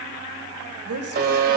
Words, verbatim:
This